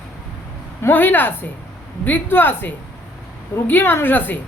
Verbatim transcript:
মহিলা আছে, বৃদ্ধ আছে, রোগী মানুষ আছে,